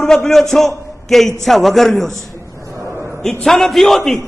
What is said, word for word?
પૂર્વક લ્યો છો કે ઈચ્છા વગર લ્યો છો? ઈચ્છા નથી હોતી